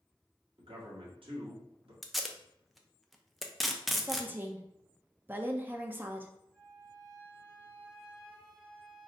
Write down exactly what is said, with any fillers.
The government too, but... seventeen. Berlin herring salad.